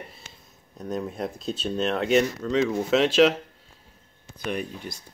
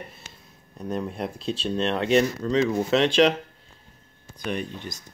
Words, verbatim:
And then we have the kitchen now. Again, removable furniture. So you just